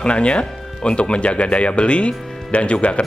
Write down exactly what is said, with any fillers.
Maknanya, untuk menjaga daya beli dan juga